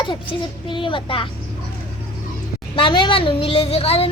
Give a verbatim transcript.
ঝাপিছে পিড়ির মাথা নামে মানুষ মিলে যে করে